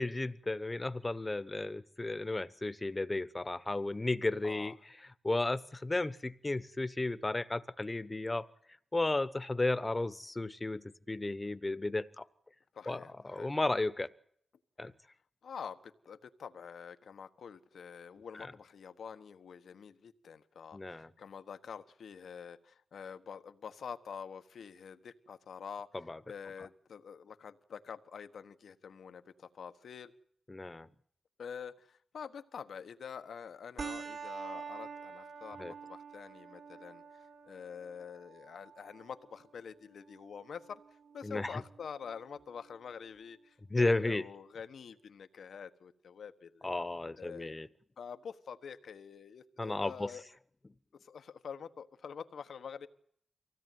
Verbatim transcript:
جدًا من أفضل ال الس أنواع السوشي لدي صراحة هو النيجري، آه، واستخدام سكين السوشي بطريقة تقليدية، وتحضير أرز السوشي وتتبيله ب بدقة. و صحيح، صحيح. وما رأيك أنت؟ آه بالط- بالطبع كما قلت آه، هو نعم، المطبخ الياباني هو جميل جدا نعم، فكما ذكرت فيه آه، آه، ب- بساطة وفيه دقة ترى بالطبع، آه، بالطبع. ت- لقد ذكرت أيضا أنك يهتمون بالتفاصيل نعم، آه، فبالطبع إذا آه، أنا إذا أردت أن أختار صحيح، مطبخ ثاني مثلا آه، عن عن المطبخ بلدي الذي هو مصر فسوف نعم، أختار المطبخ المغربي جميل. لأنه غني بالنكهات والتوابل آه، آه، جميل. فبص صديقي يس- أنا ف- أبُص. فالمط- فالمطبخ المغربي